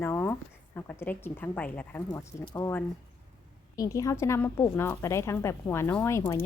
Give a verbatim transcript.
เนาะเราก็จะได้กินทั้งใบและทั้งหัวขิงอ่อนสิ่งที่เขาจะนำมาปลูกเนาะก็ได้ทั้งแบบหัวน้อยหัว